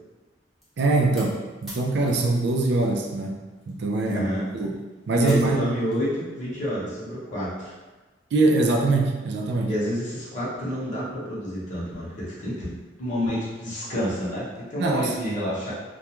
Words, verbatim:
É, então. Então, cara, são doze horas, né? Então é. É, o- Mas é, é tu mais. dorme oito, vinte horas, sobrou quatro. e- Exatamente, E exatamente. às vezes esses quatro não dá pra produzir tanto, não, porque tu tem que ter um momento de descanso, né? Tem que ter um Não, momento de relaxar.